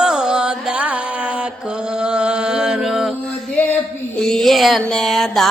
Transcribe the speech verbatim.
દા કરો એને દા